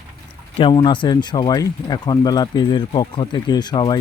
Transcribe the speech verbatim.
কেমন আছেন সবাই? এখন বেলা পেজের পক্ষ থেকে সবাই